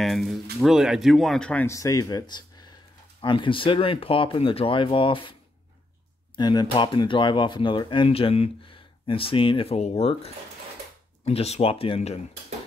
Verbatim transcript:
And really, I do want to try and save it. I'm considering popping the drive off and then popping the drive off another engine and seeing if it will work and just swap the engine.